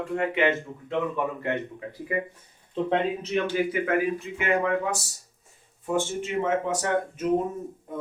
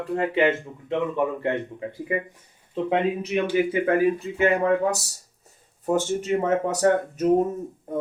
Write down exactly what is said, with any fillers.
जो है cash book, double column cash book है, ठीक है। तो पहली एंट्री हम देखते हैं, पहली एंट्री क्या है हमारे पास, फर्स्ट एंट्री हमारे पास है जून